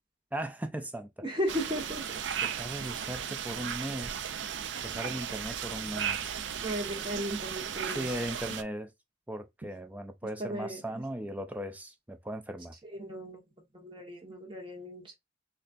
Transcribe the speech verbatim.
Ah, Santa. Dejar de ducharte por un mes. Dejar el internet por un mes. Eh, dejar el internet por un Sí, el mes. internet, porque, bueno, puede ser más Puede, sano y el otro es, me puedo enfermar. sí, no, no, no duraría, no duraría ni un segundo.